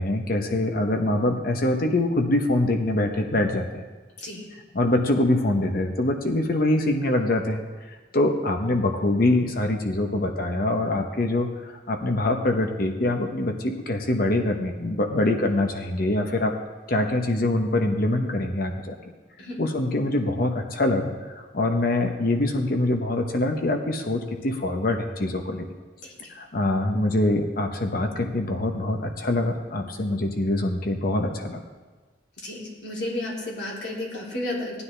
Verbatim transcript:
हैं, कैसे अगर माँ-बाप ऐसे होते हैं कि वो खुद भी फ़ोन देखने बैठे बैठ जाते हैं जी। और बच्चों को भी फ़ोन दे देते हैं, तो बच्चे भी फिर वही सीखने लग जाते हैं। तो आपने बखूबी सारी चीज़ों को बताया और आपके जो आपने भाव प्रकट किए कि आप अपनी बच्ची को कैसे बड़े करने ब बड़ी करना चाहेंगे या फिर आप क्या-क्या चीज़ें उन पर इम्प्लीमेंट करेंगे आगे जाके, हुँ, वो सुन के मुझे बहुत अच्छा लगा और मैं ये भी सुन के मुझे बहुत अच्छा लगा कि आपकी सोच कितनी फॉरवर्ड है चीज़ों को लेके। Thank you. अ, मुझे आपसे बात करके बहुत-बहुत अच्छा लगा, आपसे मुझे चीज़ें सुन के बहुत अच्छा लगा। जी, मुझे भी आपसे बात करके काफ़ी ज़्यादा अच्छा